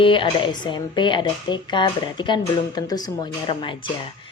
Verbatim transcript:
ada S M P, ada T K, berarti kan belum tentu semuanya remaja.